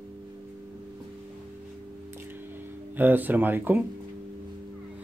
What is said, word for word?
السلام عليكم.